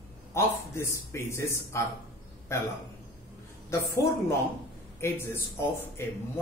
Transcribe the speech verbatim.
of these spaces are parallel. The four long edges of a